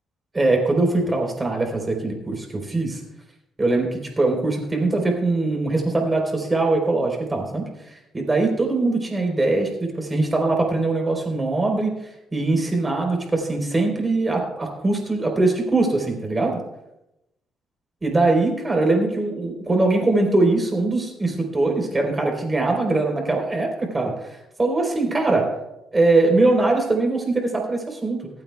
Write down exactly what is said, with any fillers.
É, quando eu fui para a Austrália fazer aquele curso que eu fiz, eu lembro que tipo, é um curso que tem muito a ver com responsabilidade social, ecológica e tal, sabe? E daí todo mundo tinha a ideia de que tipo assim, a gente estava lá para aprender um negócio nobre e ensinado, tipo assim, sempre a, a custo, a preço de custo, assim, tá ligado? E daí, cara, eu lembro que o- o- quando alguém comentou isso, um dos instrutores, que era um cara que ganhava grana naquela época, cara, falou assim, cara, é, milionários também vão se interessar por esse assunto.